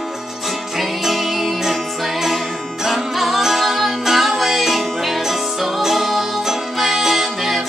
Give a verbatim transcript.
Canaan's land, I'm on my way where the soul of man never